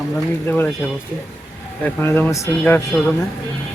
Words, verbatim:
আমরা মির্জাপুরে এসে বসছি, এখানে যেমন সিঙ্গার শোরুমে